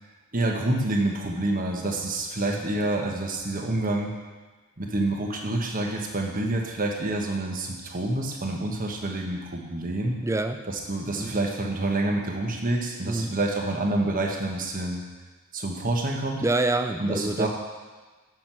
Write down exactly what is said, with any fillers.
Eher grundlegende Probleme. Also, dass es vielleicht eher also, dass dieser Umgang mit dem Rucksch Rückschlag jetzt beim Billard vielleicht eher so 'nen Symptom ist von 'nem unterschwelligen Problem, Ja. dass du dass du vielleicht schon schon länger mit dir rumschlägst und dass es Mhm. vielleicht auch in anderen Bereichen ein bisschen zum Vorschein kommt Ja, ja, und dass du also da das